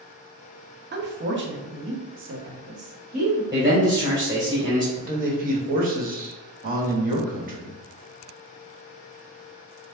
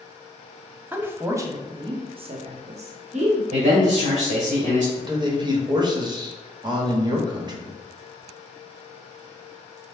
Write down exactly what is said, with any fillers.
They then discharge Stacy and his. Do they feed horses on in your country?